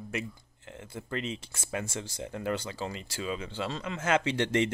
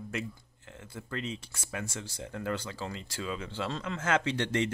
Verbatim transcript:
big, it's a pretty expensive set, and there was like only two of them. So I'm I'm happy that they